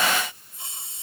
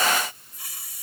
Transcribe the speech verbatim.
(no speech)